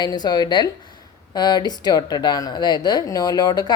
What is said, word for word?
sinusoidal distorted ആണ്, അതായത് no load